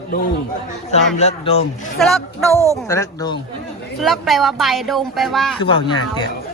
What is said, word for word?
ดูงซอมเลิกดูงสลักดูงสลักดูงสลักแปลว่าใบดูงแปลว่าคือเบาใหญ่แก